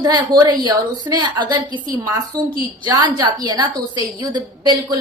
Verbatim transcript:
हो रही है और उसमें अगर किसी मासूम की जान जाती है ना तो उससे युद्ध बिल्कुल